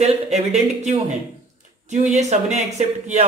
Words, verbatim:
self evident क्यों है, क्यों ये सबने एक्सेप्ट किया